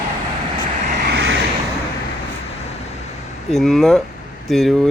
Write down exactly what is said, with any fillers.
ഇന്ന് തിരൂർ